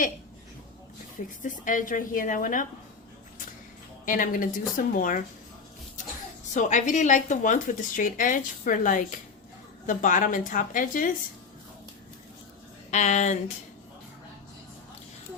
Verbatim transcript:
Fix this edge right here that went up, and I'm gonna do some more. So I really like the ones with the straight edge for like the bottom and top edges, and